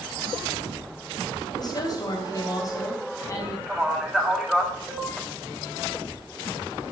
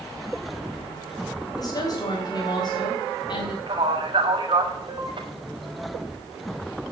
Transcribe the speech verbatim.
The snowstorm came also, and